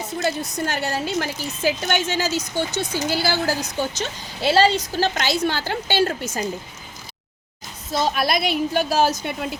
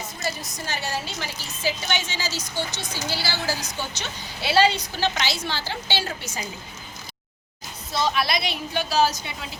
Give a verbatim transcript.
కూడా చూస్తున్నారు కదండి, మనకి సెట్ వైజ్ అయినా తీసుకోవచ్చు, సింగిల్గా కూడా తీసుకోవచ్చు. ఎలా తీసుకున్న ప్రైస్ మాత్రం టెన్ రూపీస్ అండి. సో అలాగే ఇంట్లోకి కావాల్సినటువంటి